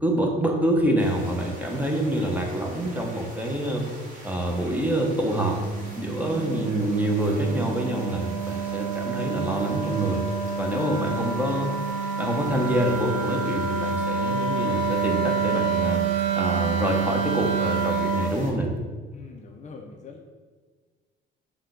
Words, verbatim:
Cứ bất bất cứ khi nào mà bạn cảm thấy giống như là lạc lõng trong một cái, ờ, buổi, ơ, tụ họp giữa nhiều nhiều người khác nhau với nhau là bạn sẽ cảm thấy là lo lắng trong người. Và nếu mà bạn không có bạn không có tham gia được cuộc nói chuyện thì bạn sẽ giống như là sẽ tìm cách để bạn, à, à, rời khỏi cái cuộc, ờ, trò chuyện này, đúng hông nè? Ừm, đúng rồi, mình rất